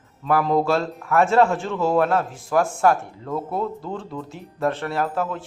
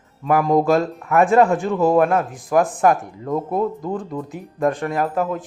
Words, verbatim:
માં મોગલ હાજરા હજુર હોવાના વિશ્વાસ સાથે લોકો દૂર દૂરથી દર્શને આવતા હોય છે।